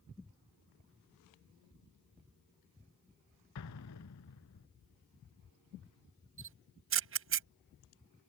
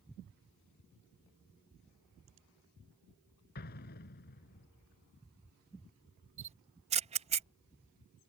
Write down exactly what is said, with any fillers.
(no speech)